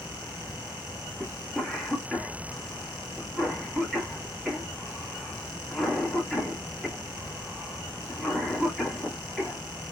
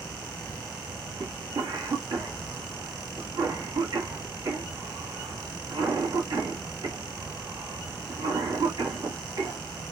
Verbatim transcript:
(no speech)